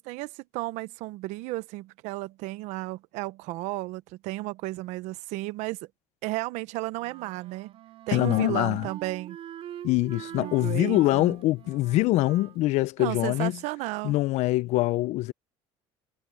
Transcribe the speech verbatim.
Tem esse tom mais sombrio, assim, porque ela tem lá, é alcoólatra, tem uma coisa mais assim, mas realmente ela não é má, né? Tem Ela um não é vilão má. também Isso. Não, o no meio. vilão, o vilão do Jessica Não, Jones sensacional. não é igual os